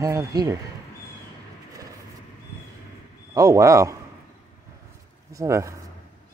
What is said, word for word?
have here? Oh wow. Is that a